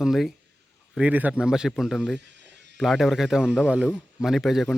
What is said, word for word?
ఉంది, free resort membership ఉంటుంది. Plot ఎవరికైతే ఉందో వాళ్ళు మనీ పే చేయకుండా